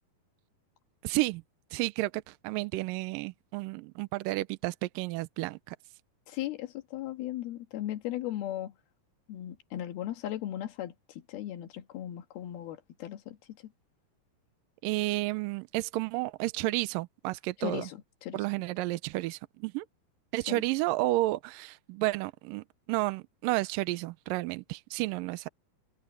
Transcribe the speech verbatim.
Sí, sí, creo que también tiene un, un par de arepitas pequeñas blancas. Sí, eso estaba viendo. También tiene como, mm, en algunos sale como una salchicha y en otros como más como gordita la salchicha. Em, es como, es chorizo, más que todo. Chorizo, Por lo chorizo. general es chorizo. Ujú. ¿Es Sí. chorizo o, bueno, n- no, no es chorizo, realmente. Sí, no, no es.